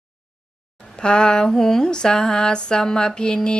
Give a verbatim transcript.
พาหุงสหัสสมพินิ